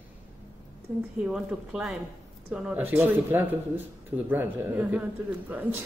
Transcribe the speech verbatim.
I think he wants to climb to another uh, she tree. She wants to climb to this to the branch. Yeah, okay. Uh-huh, to the branch.